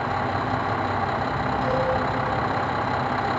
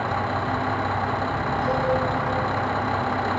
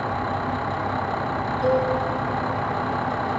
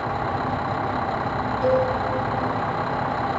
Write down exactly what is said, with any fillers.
(no speech)